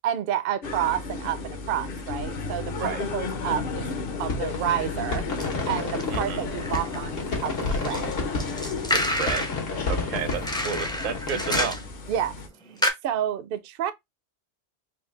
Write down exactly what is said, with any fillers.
and across and up and across, right? So the part that goes up is called the riser, and the part that you walk on is called the tread. Tread. Okay, that's cool. That's good to know. Yeah. So the trek